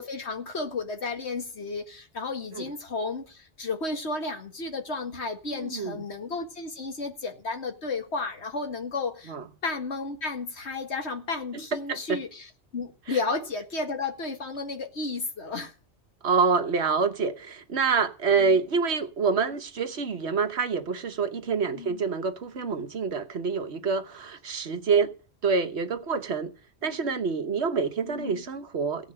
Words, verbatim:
非常刻苦的在练习，然后已经从只会说两句的状态变成能够进行一些简单的对话，然后能够半蒙半猜加上半听去了解 get 到对方的那个意思了。哦，了解。那呃，因为我们学习语言嘛，它也不是说一天两天就能够突飞猛进的，肯定有一个时间，对，有一个过程。但是呢，你你又每天在那里生活，